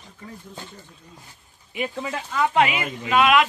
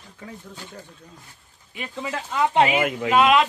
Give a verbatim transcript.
ਇੱਕ ਮਿੰਟ ਆ ਭਾਈ ਨਾਲਾ